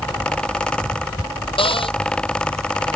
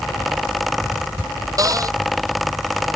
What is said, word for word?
(no speech)